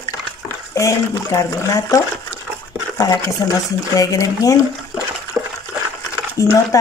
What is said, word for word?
el bicarbonato para que se nos integre bien y no